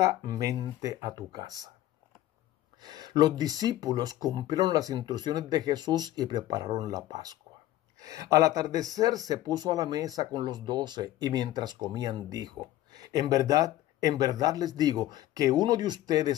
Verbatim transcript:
a tu casa. Los discípulos cumplieron las instrucciones de Jesús y prepararon la Pascua. Al atardecer se puso a la mesa con los doce y mientras comían dijo: En verdad, en verdad les digo que uno de ustedes